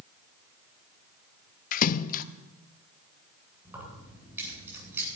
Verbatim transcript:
(no speech)